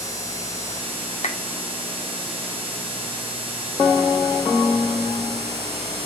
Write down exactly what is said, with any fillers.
(no speech)